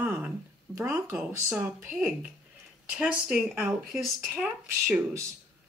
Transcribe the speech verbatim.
on, Bronco saw Pig testing out his tap shoes.